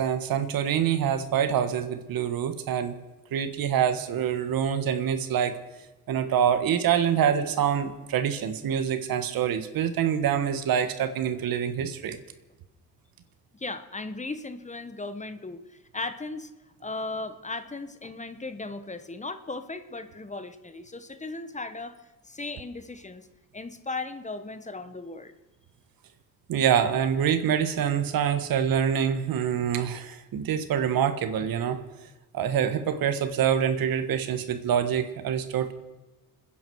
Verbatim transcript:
Uh, Santorini has white houses with blue roofs, and Crete has uh, ruins and myths like Minotaur. Each island has its own traditions, musics, and stories. Visiting them is like stepping into living history. Yeah, and Greece influenced government too. Athens, uh, Athens invented democracy, not perfect but revolutionary. So citizens had a say in decisions, inspiring governments around the world. Yeah, and Greek medicine, science, and learning, hmm, these were remarkable, you know. Uh, Hi- Hippocrates observed and treated patients with logic. Aristotle